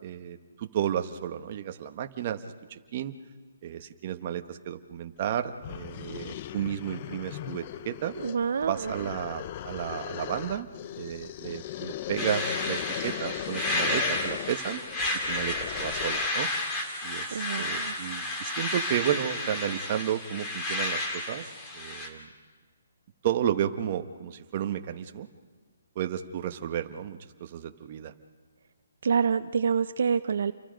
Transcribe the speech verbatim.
eh, tú todo lo haces solo, ¿no? Llegas a la máquina, haces tu check-in, eh, si tienes maletas que documentar, eh, tú mismo imprimes tu etiqueta, Guau. vas a la a la a la banda, eh, le le pegas la etiqueta, pones tu maleta, te la pesan y tu maleta se va sola, ¿no? Y, este, Guau. y y siento que, bueno, o sea, analizando cómo funcionan las cosas, em, todo lo veo como como si fuera un mecanismo, puedes tú resolver, ¿no?, muchas cosas de tu vida. Claro, digamos que con la